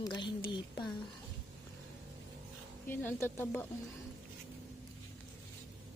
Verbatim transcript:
Hanggang hindi pa. Yun ang tataba.